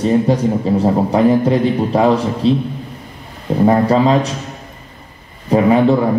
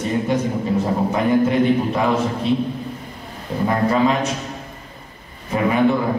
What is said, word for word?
sino que nos acompañan tres diputados aquí: Hernán Camacho, Fernando Ramírez